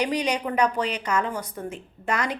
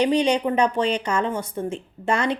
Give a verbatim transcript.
ఏమీ లేకుండా పోయే కాలం వస్తుంది. దానికి